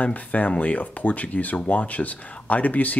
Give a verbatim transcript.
family of Portuguese watches. I W C